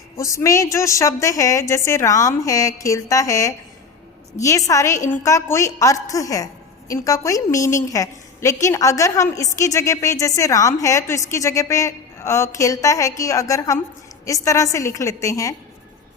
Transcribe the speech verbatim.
उसमें जो शब्द है जैसे राम है, खेलता है, ये सारे इनका कोई अर्थ है, इनका कोई मीनिंग है। लेकिन अगर हम इसकी जगह पे जैसे राम है तो इसकी जगह पे आ, खेलता है कि अगर हम इस तरह से लिख लेते हैं